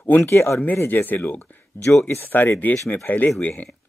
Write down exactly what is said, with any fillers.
उनके और मेरे जैसे लोग जो इस सारे देश में फैले हुए हैं,